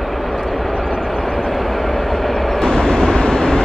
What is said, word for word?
(no speech)